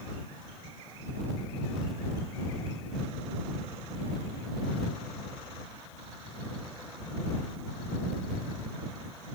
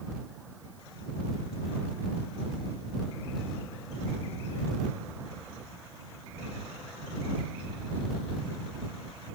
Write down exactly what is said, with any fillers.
(no speech)